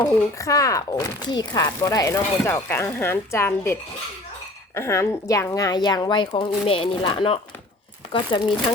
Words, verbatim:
หุงข้าวที่ขาดบ่ได้เนาะหมู่เจ้ากับอาหารจานเด็ดอาหารอย่างง่ายอย่างไวของอีแม่นี่ละเนาะก็จะมีทั้ง